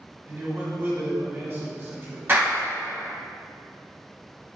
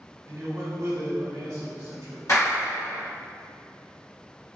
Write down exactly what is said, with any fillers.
and you went with it, I mean, that's an eccentric.